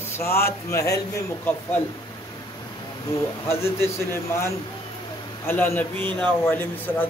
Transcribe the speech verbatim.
सात महल में मुकफ़ल। तो हज़रत सुलेमान अला नबीना व अलैहि सल्लल्लाहु